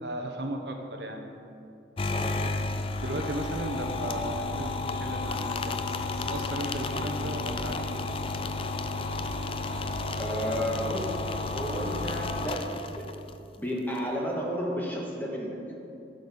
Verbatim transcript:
أفهمك أكتر يعني. دلوقتي مثلًا لو توصّل أنت الكلام ده والّا آآ بُص، هو أنت لازم بيبقى على مدى قُرب الشخص ده منّك.